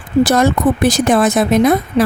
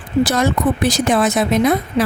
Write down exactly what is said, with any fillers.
জল খুব বেশি দেওয়া যাবে না, না